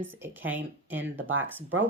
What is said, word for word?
It came in the box broken.